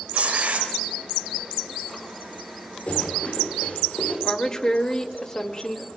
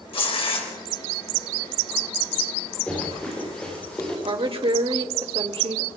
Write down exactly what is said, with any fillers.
Arbitrary assumptions